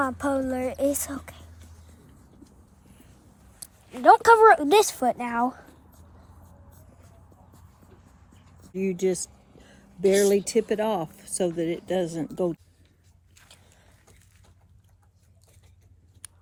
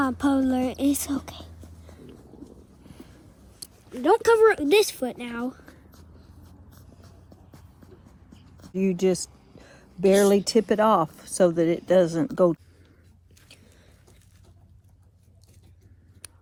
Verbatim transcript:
Polar, it's okay. Don't cover up this foot now. You just barely tip it off so that it doesn't go.